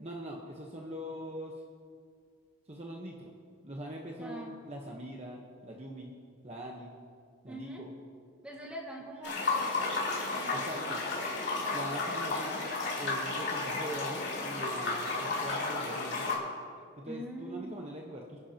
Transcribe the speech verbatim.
No, no, no, esos son los. Esos son los nitro. Los A M P son ah. la Samira, la Yumi, la Ani, la uh-huh. Nico. Eso les dan como. Exacto. Entonces, uh-huh. tú la única manera de jugar tus